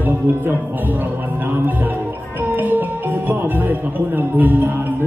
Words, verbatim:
ก็คือเจ้าของรางวัลน้ำใจที่มอบให้กับผู้นำทีมงาน